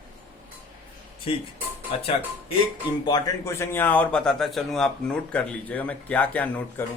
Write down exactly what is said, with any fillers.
ठीक। अच्छा, एक इम्पॉर्टेंट क्वेश्चन यहाँ और बताता चलूँ, आप नोट कर लीजिएगा मैं क्या क्या नोट करूँ।